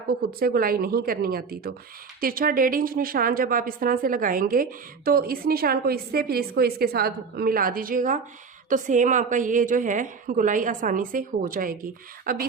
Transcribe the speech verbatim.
आपको खुद से गोलाई नहीं करनी आती तो तिरछा डेढ़ इंच निशान जब आप इस तरह से लगाएंगे तो इस निशान को इससे फिर इसको इसके साथ मिला दीजिएगा तो सेम आपका ये जो है गोलाई आसानी से हो जाएगी। अब